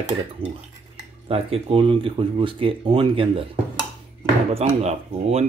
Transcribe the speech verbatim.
के रखूँगा ताकि कोलों की खुशबू उसके ओवन के अंदर, मैं बताऊँगा आपको ओवन